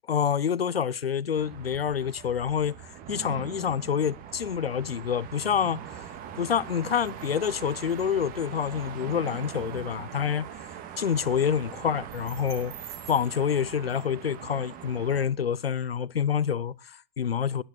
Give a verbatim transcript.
哦，一个多小时就围绕着一个球，然后一场一场球也进不了几个，不像不像你看别的球其实都是有对抗性的，比如说篮球对吧？它进球也很快，然后网球也是来回对抗某个人得分，然后乒乓球、羽毛球